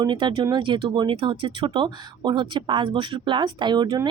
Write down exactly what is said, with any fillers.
বর্ণিতার জন্য, যেহেতু বর্ণিতা হচ্ছে ছোট, ওর হচ্ছে পাঁচ বছর প্লাস, তাই ওর জন্য